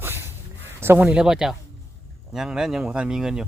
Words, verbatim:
ส่งวันนี้เลยบ่เจ้ายังแล้วยังบ่ทันมีเงินอยู่